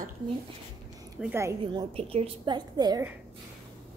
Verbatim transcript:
We got even more pictures back there.